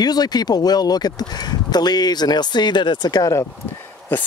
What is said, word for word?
Usually people will look at the leaves and they'll see that it's got a, a